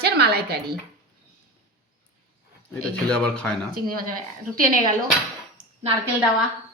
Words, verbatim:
চল মালাইকারি এটা ছেলে আবার খায় না চিংড়ি মাছ একটু টেনে গেল নারকেল দেওয়া